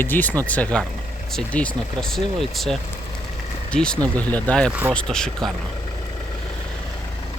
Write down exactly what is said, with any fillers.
Дійсно це гарно, це дійсно красиво і це дійсно виглядає просто шикарно.